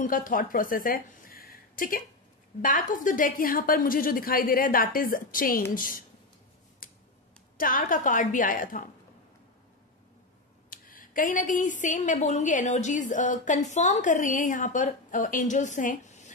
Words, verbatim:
उनका thought process है, ठीक है। बैक ऑफ द डेक यहां पर मुझे जो दिखाई दे रहा है दैट इज चेंज। स्टार का कार्ड भी आया था। कहीं ना कहीं सेम मैं बोलूंगी एनर्जीज कंफर्म कर रही हैं, यहां पर एंजल्स uh, हैं